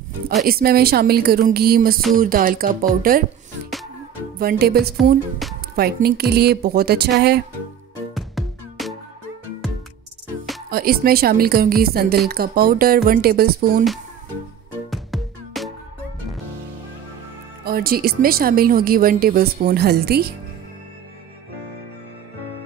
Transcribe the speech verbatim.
और इसमें मैं शामिल करूँगी मसूर दाल का पाउडर वन टेबलस्पून, वाइटनिंग के लिए बहुत अच्छा है। और इसमें शामिल करूँगी संदल का पाउडर वन टेबलस्पून। और जी इसमें शामिल होगी वन टेबलस्पून हल्दी।